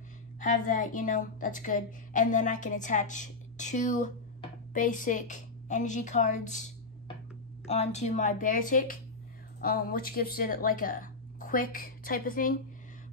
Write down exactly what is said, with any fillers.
have that, you know, that's good. And then I can attach two basic energy cards onto my Beartic, um, which gives it like a quick type of thing.